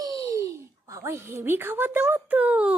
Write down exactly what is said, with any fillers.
বাবা হেভি খাবার দাবার তো।